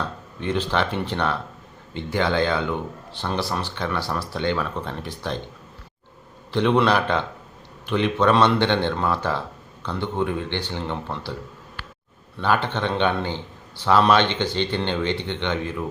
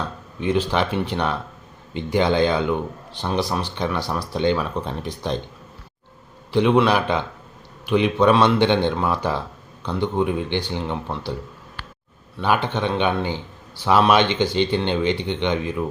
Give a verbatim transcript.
వీరు స్థాపించిన విద్యాలయాలు, సంఘ సంస్కరణ సంస్థలే మనకు కనిపిస్తాయి. తెలుగునాట తొలి పురమందిర నిర్మాత కందుకూరి వీరేశలింగం పంతులు. నాటక రంగాన్ని సామాజిక చైతన్య వేదికగా వీరు